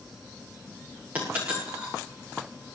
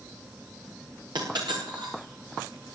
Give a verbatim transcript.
(no speech)